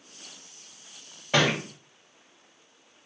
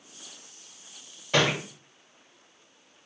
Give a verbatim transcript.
(no speech)